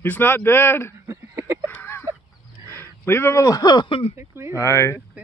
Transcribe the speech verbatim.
He's not dead. Leave him alone. Bye.